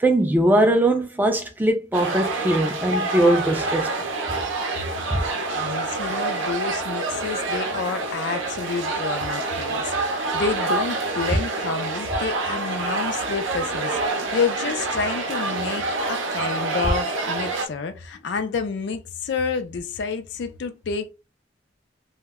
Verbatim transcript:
When you are alone, first click perfect clean and pure justice. Yes, you know, those mixes, they are actually uh, masterpiece. They don't blend calmly, they announce their presence. You're just trying to make a kind of mixer, and the mixer decides it to take